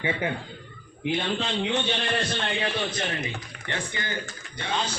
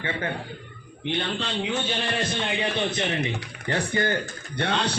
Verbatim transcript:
Captain వీళ్ళంతా new generation ఐడియాతో వచ్చారండి. SK